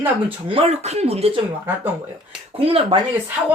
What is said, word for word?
공납은 정말로 큰 문제점이 많았던 거예요. 공납 만약에 사과